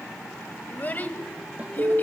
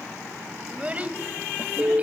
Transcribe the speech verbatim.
Ready?